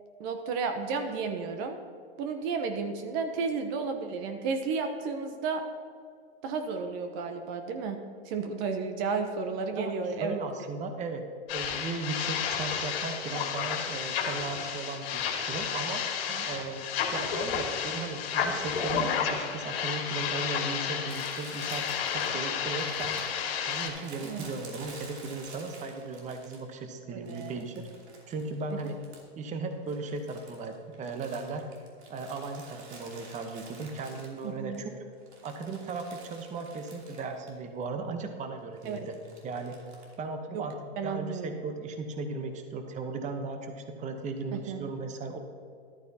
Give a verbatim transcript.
doktora yapmayacağım diyemiyorum. Bunu diyemediğim için de tezli de olabilir. Yani tezli yaptığımızda daha zor oluyor galiba, değil mi? Şimdi bu da cahil soruları Ya geliyor. şöyle Evet. aslında evet, e, yeni yüksek lisans yapmak biraz daha e, kolay olan bir durum ama e, ya şöyle benim hani bu sektörün açıkçası akademik bilimlerin öğrenmesi yüksek lisans çok gerektiriyor. Ben bunun için gerekli görüyorum. Bunun hedef bir insana saygı duyuyorum. Herkesin bakış açısı Hı dediğim gibi hı. değişir. Çünkü ben Hı hani hı. işin hep böyle şey tarafındaydım. E, ne derler? E, alaylı tarafında olmayı tercih ediyordum. Kendimi Hı öğrenerek. hı. Çünkü akademik taraftaki çalışmalar kesinlikle değersiz değil bu arada. Ancak bana göre Evet. değildi. Yani ben oturup Yok, artık ben bir an önce anlıyorum. sektörde işin içine girmek istiyorum. Teoriden daha çok işte pratiğe Hı girmek hı. istiyorum vesaire. O